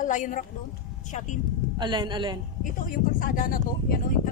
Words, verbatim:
Lion Rock doon, Shatin. Alin, alin? Ito yung kalsada na to, yan o yung